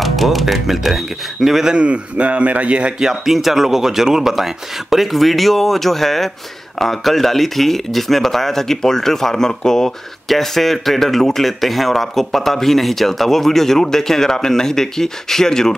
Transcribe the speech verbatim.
आपको रेट मिलते रहेंगे। निवेदन मेरा ये है कि आप तीन चार लोगों को जरूर बताएं। और एक वीडियो जो है आ, कल डाली थी जिसमें बताया था कि पोल्ट्री फार्मर को कैसे ट्रेडर लूट लेते हैं और आपको पता भी नहीं चलता। वो वीडियो जरूर देखें, अगर आपने नहीं देखी शेयर जरूर